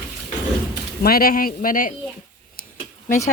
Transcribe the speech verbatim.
ไม่ได้ให้ไม่ได้ไม่ใช่